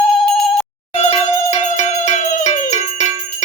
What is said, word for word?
(no speech)